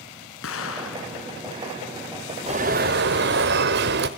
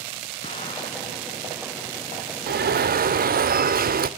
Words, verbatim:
(no speech)